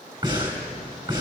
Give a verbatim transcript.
(no speech)